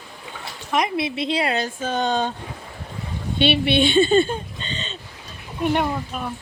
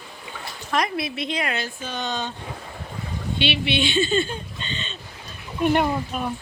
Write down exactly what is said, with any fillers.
Hi, maybe here is uh, he be in a motor.